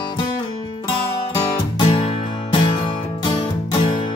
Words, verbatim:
(no speech)